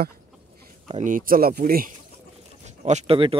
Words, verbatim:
आणि चला पुढे. अष्टपेट